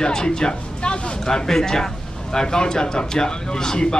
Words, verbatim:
加七隻，但八隻，但九隻十隻，二四百。